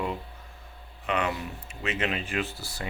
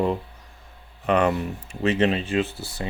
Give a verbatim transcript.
um, we're gonna use the same